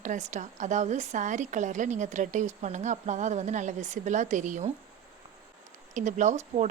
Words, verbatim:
கான்ட்ராஸ்ட்டாக, அதாவது சாரீ கலரில் நீங்கள் த்ரெட்டை யூஸ் பண்ணுங்கள். அப்படின்னா தான் அது வந்து நல்லா விசிபிளாக தெரியும். இந்த ப்ளவுஸ் போட